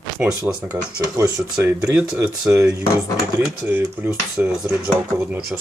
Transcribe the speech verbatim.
Ось, власне кажучи, ось цей дріт, це ю ес бі дріт, плюс це заряджалка водночас